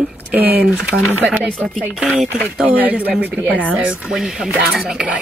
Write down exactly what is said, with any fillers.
eh, no sé cuándo, para nuestro tiquete y todo, ya estamos preparados.